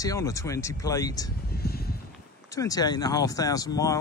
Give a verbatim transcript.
on a twenty plate, twenty-eight and a half thousand miles.